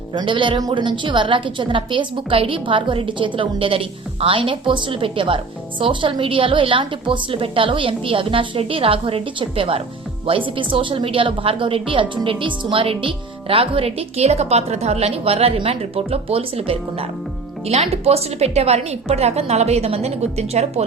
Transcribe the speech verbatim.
రెండు వేల ఇరవై మూడు నుంచి వర్రాకి చెందిన ఫేస్బుక్ ఐడి భార్గవరెడ్డి చేతిలో ఉండేదని ఆయనే పోస్టులు పెట్టేవారు. సోషల్ మీడియాలో ఎలాంటి పోస్టులు పెట్టాలో ఎంపీ అవినాష్ రెడ్డి, రాఘవరెడ్డి చెప్పేవారు. వైసీపీ సోషల్ మీడియాలో భార్గవరెడ్డి, అర్జున్ రెడ్డి, సుమారెడ్డి, రాఘవరెడ్డి కీలక పాత్రధారులని వర్రా రిమాండ్ రిపోర్టులో పోలీసులు పేర్కొన్నారు. ఇలాంటి పోస్టులు పెట్టేవారిని ఇప్పటిదాకా నలభై ఐదు మందిని గుర్తించారు.